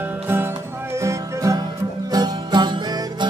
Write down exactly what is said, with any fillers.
(no speech)